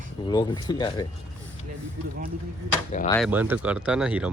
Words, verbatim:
vlog નહીં આવે હા એ બંધ કરતા નથી રમ